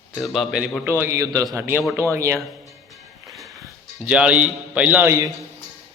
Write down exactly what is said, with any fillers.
ਤੇ ਬਾਬੇ ਦੀ ਫੋਟੋ ਆ ਗਈ, ਉੱਧਰ ਸਾਡੀਆਂ ਫੋਟੋਆਂ ਆ ਗਈਆਂ। ਜਾਲੀ ਪਹਿਲਾਂ ਵਾਲੀ